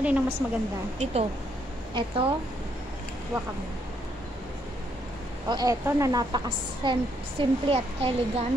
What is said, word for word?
Ano yung mas maganda? Ito. Ito. Waka mo. O eto na napaka simple at elegant.